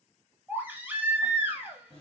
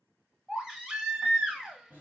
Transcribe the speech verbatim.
(no speech)